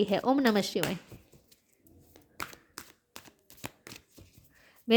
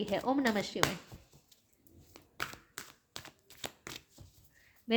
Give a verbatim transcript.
है। ओम नमः शिवाय।